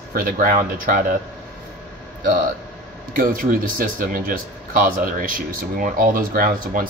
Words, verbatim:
for the ground to try to uh, go through the system and just cause other issues. So we want all those grounds to one